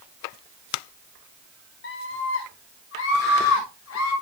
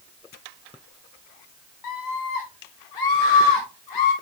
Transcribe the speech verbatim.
(no speech)